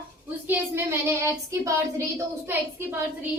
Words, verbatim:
उस केस में मैंने x की पावर थ्री, तो उस पर x की पावर थ्री